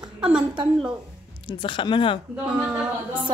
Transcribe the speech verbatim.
أمن تملو نزخق منها